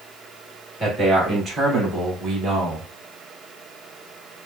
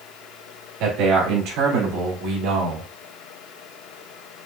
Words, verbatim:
That they are interminable, we know.